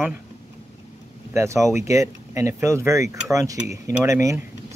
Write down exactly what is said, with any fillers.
That's all we get, and it feels very crunchy, you know what I mean?